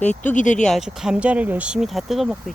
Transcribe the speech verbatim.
메뚜기들이 아주 감자를 열심히 다 뜯어먹고